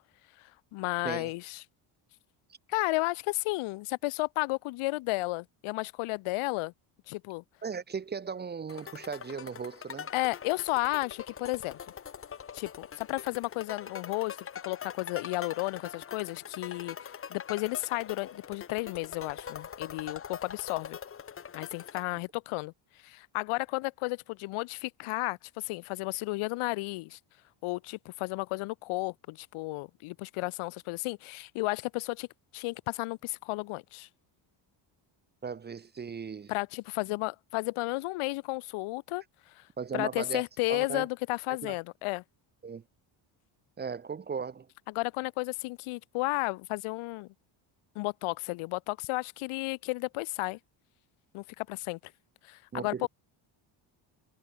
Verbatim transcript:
Sim. Mas, cara, eu acho que assim, se a pessoa pagou com o dinheiro dela e é uma escolha dela, tipo, É, que quer dar um puxadinha no rosto, né? é, eu só acho que, por exemplo, tipo, só pra fazer uma coisa no rosto, pra colocar coisa hialurônico, essas coisas, que depois ele sai durante, depois de três meses, eu acho, né? Ele, o corpo absorve. Aí tem que ficar retocando. Agora, quando é coisa, tipo, de modificar, tipo assim, fazer uma cirurgia no nariz, ou, tipo, fazer uma coisa no corpo, tipo, lipoaspiração, essas coisas assim, eu acho que a pessoa tinha, que- tinha que passar num psicólogo antes. Pra ver se Pra, tipo, fazer uma, fazer pelo menos um mês de consulta, fazer pra uma ter avaliação, certeza né? do que tá fazendo. É. É, concordo. Agora, quando é coisa assim que, tipo, ah, vou fazer um, um botox ali. O botox eu acho que ele, que ele depois sai. Não fica pra sempre. Não Agora, fica- pô,